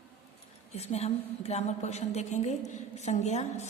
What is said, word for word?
इसमें हम grammar portion देखेंगे। संज्ञा